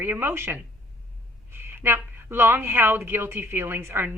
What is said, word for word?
emotion. Now, long-held guilty feelings are